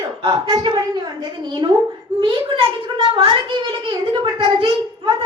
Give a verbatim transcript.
కష్టపడి వండేది నేను, మీకు నగించుకున్న వాళ్ళకి వీళ్ళకి ఎందుకు పెడతాను జీ?